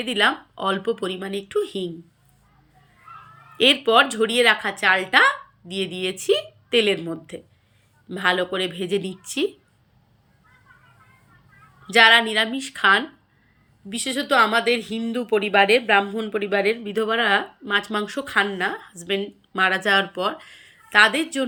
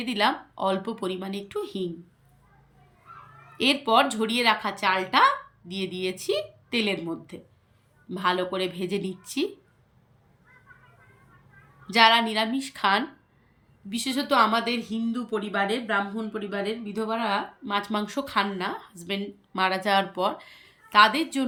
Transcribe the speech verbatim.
দিলাম অল্প পরিমাণে একটু হিং। এরপর ঝরিয়ে রাখা চালটা দিয়ে দিয়েছি তেলের মধ্যে, ভালো করে ভেজে নিচ্ছি। যারা নিরামিষ খান, বিশেষত আমাদের হিন্দু পরিবারের, ব্রাহ্মণ পরিবারের বিধবারা মাছ মাংস খান না হাজব্যান্ড মারা যাওয়ার পর, তাদের জন্য